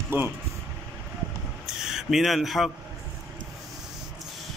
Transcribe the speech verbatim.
من الحق